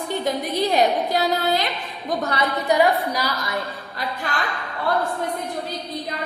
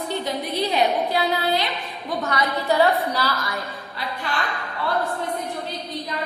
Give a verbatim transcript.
की गंदगी है वो क्या ना है, वो बाहर की तरफ ना आए, अर्थात और उसमें से जो भी कीटाणु